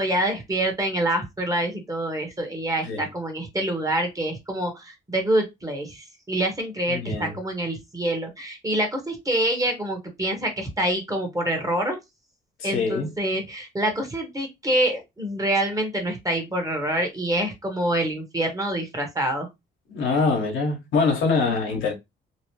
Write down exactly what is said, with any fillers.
ya despierta en el afterlife y todo eso, ella está Sí. como en este lugar que es como the good place y le hacen creer que está Bien. como en el cielo. Y la cosa es que ella como que piensa que está ahí como por error. Sí. Entonces, la cosa es de que realmente no está ahí por error y es como el infierno disfrazado. Ah, mira. Bueno, suena interesante.